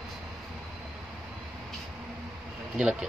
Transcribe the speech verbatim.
ಗಿಲಕ್ಕೆ